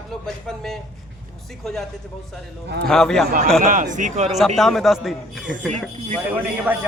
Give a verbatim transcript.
आप लोग बचपन में सीख हो जाते थे बहुत सारे लोग। हाँ भैया, सीख और सप्ताह में दस दिन सीख होने के बाद